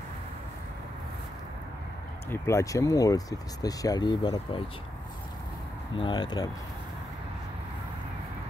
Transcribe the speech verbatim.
Îi place mult, stă și ea liberă pe aici. N-are treabă.